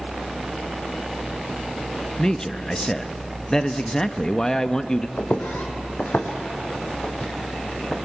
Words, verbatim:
Major, I said, that is exactly why I want you to...